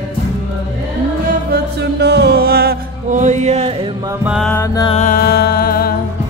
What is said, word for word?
Never to know, oh yeah, mama.